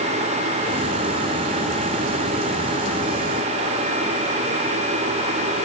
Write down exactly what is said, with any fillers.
(no speech)